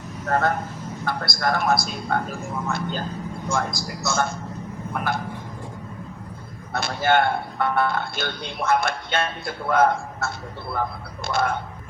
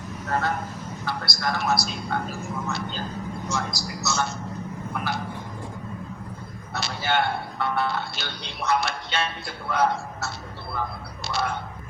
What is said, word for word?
karena sampai sekarang masih ada Muhammadiyah ketua inspektorat menang namanya Pak Ilmi Muhammadiyah, ketua Nahdlatul Ulama, ketua